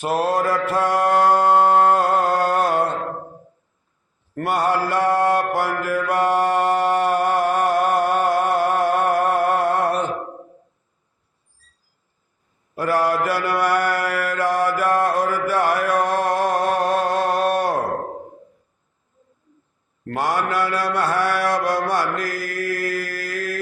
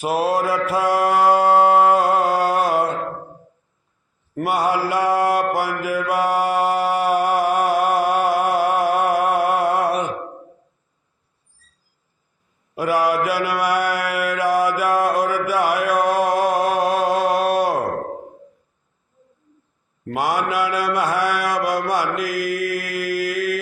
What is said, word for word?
ਸੋਰਠ ਮਹੱਲਾ ਪੰਜਵਾ। ਰਾਜਨ ਮੈਂ ਰਾਜਾ ਉਰਝਾਇਓ, ਮਾਨਣ ਮਹਿ ਅਭਿਮਾਨੀ।